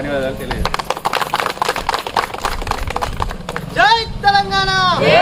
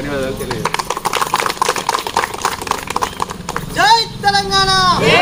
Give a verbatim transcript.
ధన్యవాదాలు తెలియజేస్తాను. జై తెలంగాణ.